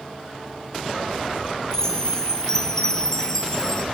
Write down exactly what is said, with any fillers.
(no speech)